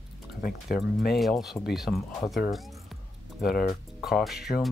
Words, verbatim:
I think there may also be some other that are costume